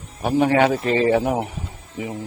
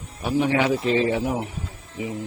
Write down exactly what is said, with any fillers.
Ang nangyari kay ano, yung